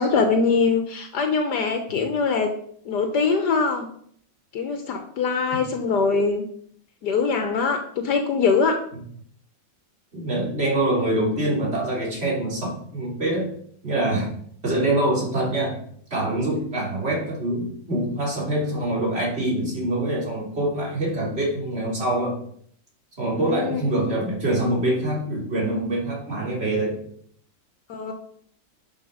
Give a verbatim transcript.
Rồi bao nhiêu. Ơ, nhưng mà, kiểu như là, nổi tiếng ha, kiểu như sập like xong rồi dữ dằn á, tôi thấy cũng dữ á. Đen Vâu là người đầu tiên mà tạo ra cái trend mà sốc page ấy. Nghĩa là thật sự Đen Vâu là sốc thật nha, cả ứng dụng cả web các thứ bùng phát sập hết, xong rồi đội i tê phải xin lỗi này, xong rồi code lại hết cả page ngày hôm sau luôn, xong rồi code lại cũng không được thì phải chuyển sang một bên khác, ủy quyền cho một bên khác bán cái vé đấy. Ờ.